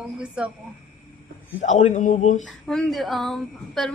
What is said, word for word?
Gusto ko. Ako rin umubos. Hindi, um, pero